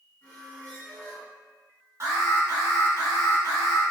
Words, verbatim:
(no speech)